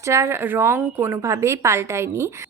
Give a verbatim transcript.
টার রং কোনোভাবেই পাল্টায়নি।